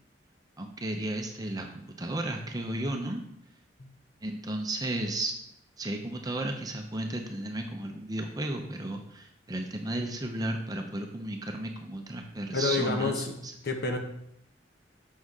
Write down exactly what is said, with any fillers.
aunque diría este, la computadora, creo yo, ¿no? Entonces, si hay computadora, quizás pueda entretenerme con algún videojuego, pero, pero el tema del celular para poder comunicarme con otras Pero digamos, personas, qué pena.